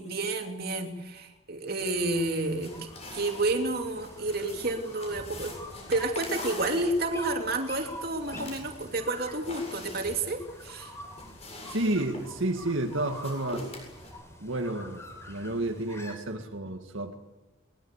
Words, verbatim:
Bien, bien. Eh, qué bueno ir eligiendo de a poco. ¿Te das cuenta que igual estamos armando esto más o menos de acuerdo a tu gusto, te parece? Sí, sí, sí, de todas formas, bueno, la novia tiene que hacer su, su